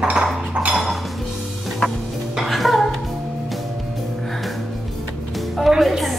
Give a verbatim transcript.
Oh, it's